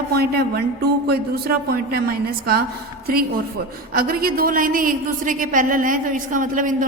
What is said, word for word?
Point है one two, कोई दूसरा पॉइंट है माइनस का थ्री और फोर। अगर ये दो लाइनें एक दूसरे के पैरेलल हैं तो इसका मतलब इन दोनों